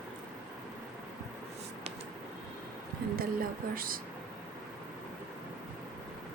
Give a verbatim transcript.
and the Lovers.